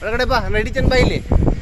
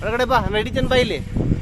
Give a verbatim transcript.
ಒಳಗಡೆ ಬಾ, ನಡಿತೇನೆ ಬಾ ಇಲ್ಲಿ.